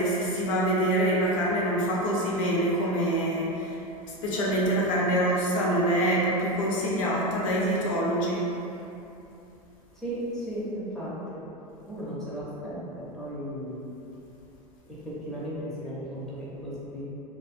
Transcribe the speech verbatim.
se si va a vedere la carne non fa così bene, come specialmente la carne rossa non è proprio consigliata dai dietologi. Sì, sì, infatti, uno non se lo aspetta, poi effettivamente si rende conto che è così.